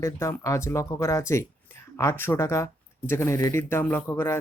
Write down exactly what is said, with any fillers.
এর দাম আজ লক্ষ্য করা আছে আটশো টাকা, যেখানে রেডির দাম লক্ষ্য করা